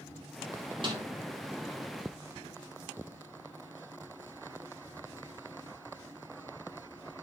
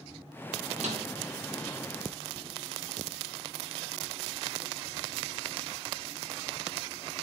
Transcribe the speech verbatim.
(no speech)